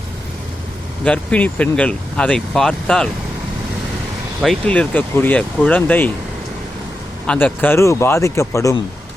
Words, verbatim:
கர்ப்பிணி பெண்கள் அதை பார்த்தால் வயிற்றில் இருக்கக்கூடிய குழந்தை அந்த கரு பாதிக்கப்படும்